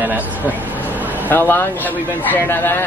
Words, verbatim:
How long have we been staring at that?